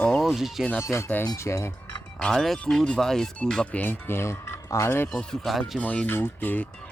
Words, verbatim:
O, życie na piętęcie. Ale kurwa, jest kurwa pięknie. Ale posłuchajcie mojej nuty.